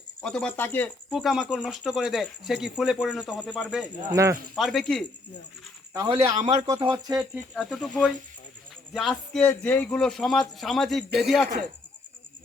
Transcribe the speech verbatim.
অথবা তাকে পোকামাকড় নষ্ট করে দেয়, সে কি ফুলে পরিণত হতে পারবে? না। পারবে কি? তাহলে আমার কথা হচ্ছে ঠিক এতটুকুই যে আজকে যেইগুলো সমাজ সামাজিক ব্যাধি আছে,